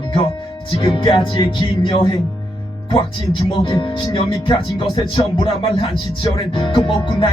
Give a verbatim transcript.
것 지금까지의 긴 여행 꽉 찐 주먹엔 신념이 가진 것에 전부라 말한 시절엔 겁먹고 날